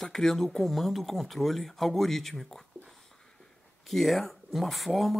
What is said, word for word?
está criando o comando controle algorítmico, que é uma forma